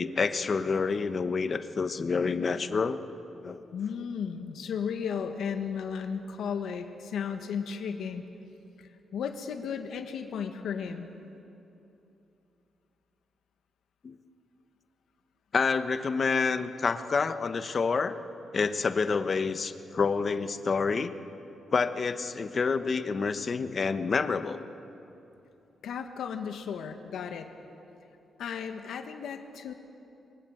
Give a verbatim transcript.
It extraordinary in a way that feels very natural. Hmm, surreal and melancholic sounds intriguing. What's a good entry point for him? I recommend Kafka on the Shore. It's a bit of a scrolling story, but it's incredibly immersing and memorable. Kafka on the Shore. Got it. I'm adding that to